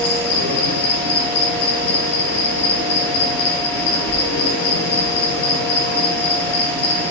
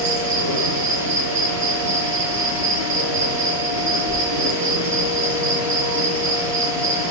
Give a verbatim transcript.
(no speech)